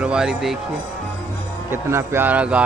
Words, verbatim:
सवारी देखिए कितना प्यारा गार्डन।